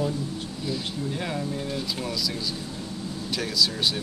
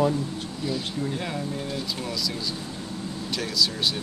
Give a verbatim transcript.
On, you know, just doing yeah, I mean, it's one of those things, take it seriously.